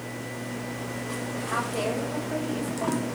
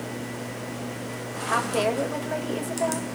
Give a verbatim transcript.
How fair it would be, Isabel?